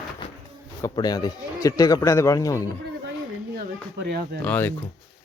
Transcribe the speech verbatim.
ਕੱਪੜਿਆਂ ਦੇ ਚਿੱਟੇ ਕੱਪੜਿਆਂ ਦੇ ਵਾਲੀਆਂ ਆਉਂਦੀਆਂ ਆ ਦੇਖੋ ਭਰਿਆ ਪਿਆ ਆ ਦੇਖੋ